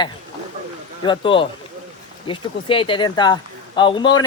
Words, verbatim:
ಇವತ್ತು ಎಷ್ಟು ಖುಷಿ ಆಯ್ತಾ ಇದೆ ಅಂತ ಉಮ್ಮ